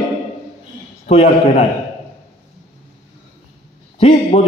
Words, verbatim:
तो यार कहना है ठीक।